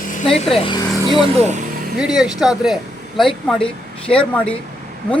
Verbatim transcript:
ಸ್ನೇಹಿತರೆ, ಈ ಒಂದು ವಿಡಿಯೋ ಇಷ್ಟ ಆದರೆ ಲೈಕ್ ಮಾಡಿ, ಶೇರ್ ಮಾಡಿ.